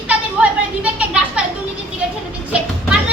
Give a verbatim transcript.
তাদের ভয় পড়ে বিবেককে গ্রাস করে দুর্নীতির দিকে ঠেলে দিচ্ছে।